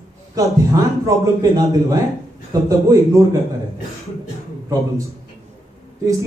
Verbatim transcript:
का ध्यान प्रॉब्लम पे ना दिलवाएं, तब तक वो इग्नोर करता रहता है प्रॉब्लम्स। तो इसलिए